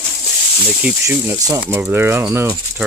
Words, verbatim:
They keep shooting at something over there. I don't know.